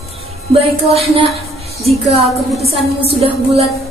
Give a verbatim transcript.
Baiklah nak, jika keputusanmu sudah bulat,